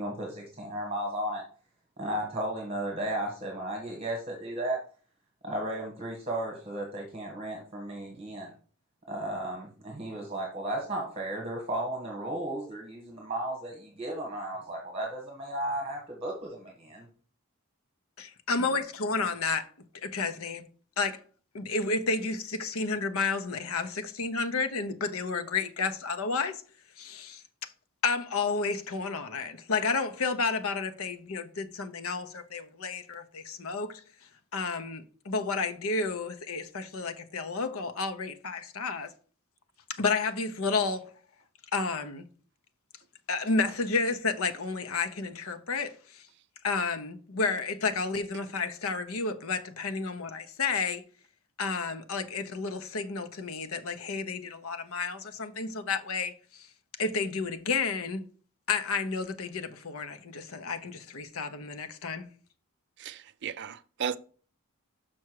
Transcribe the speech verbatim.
I'm gonna put sixteen hundred miles on it. And I told him the other day, I said, when I get guests that do that, I rate them three stars so that they can't rent from me again. Um, and he was like, well, that's not fair. They're following the rules. They're using the miles that you give them. And I was like, well, that doesn't mean I have to book with them again. I'm always torn on that, Chesney. Like, if, if they do sixteen hundred miles and they have sixteen hundred, and but they were a great guest otherwise, I'm always torn on it. Like, I don't feel bad about it if they, you know, did something else, or if they were late, or if they smoked. Um, but what I do, is, especially like if they're local, I'll rate five stars. But I have these little um, uh, messages that like only I can interpret, um, where it's like I'll leave them a five star review, but depending on what I say, um, like it's a little signal to me that like, hey, they did a lot of miles or something. So that way, if they do it again, I, I know that they did it before, and I can just I can just three star them the next time. Yeah, that's